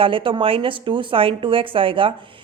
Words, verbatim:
डाले तो minus two sign to x आएगा।